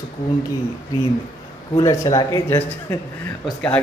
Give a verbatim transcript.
सुकून की नींद, कूलर चला के जस्ट उसके आगे